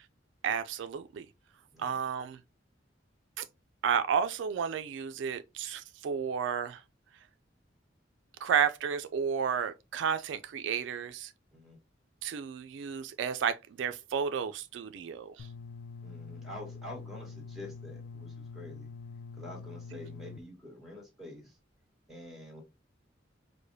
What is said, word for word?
Absolutely. Yeah. Um, I also want to use it for crafters or content creators Mhm. to use as like their photo studio. Mhm. I was I was gonna suggest that, which was crazy, because I was gonna say maybe you could rent a space and